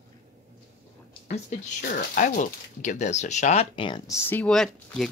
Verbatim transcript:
I said, sure, I will give this a shot and see what you